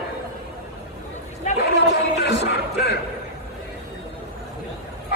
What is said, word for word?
গণতন্ত্রের স্বার্থে